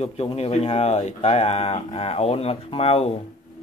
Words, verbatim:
chụp chung thì bình hơi tay à à ôn là mau